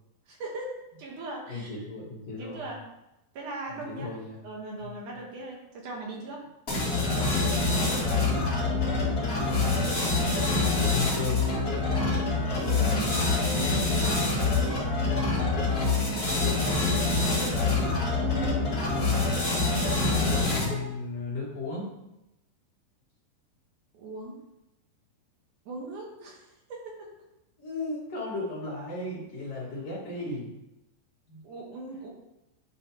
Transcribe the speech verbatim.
Chịu thua. Em chịu thua, em chịu Chịu thua. thua. Thế là Em không chịu nhá. thua nha. Rồi mình rồi mình bắt đầu tiếp đi. Cho cho mày đi trước. Nước uống. Uống. Uống nước. Không được lặp lại, chị làm từ ghép đi. Uống